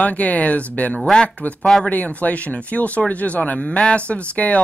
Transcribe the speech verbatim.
Lanka has been racked with poverty, inflation, and fuel shortages on a massive scale.